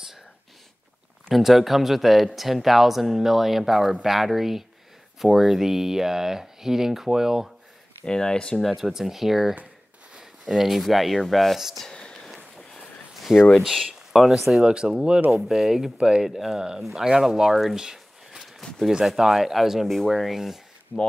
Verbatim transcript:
And so it comes with a ten thousand milliamp hour battery for the uh, heating coil, and I assume that's what's in here. And then you've got your vest here, which honestly looks a little big, but um, I got a large because I thought I was going to be wearing multiple